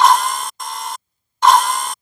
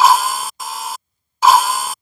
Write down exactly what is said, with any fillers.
(no speech)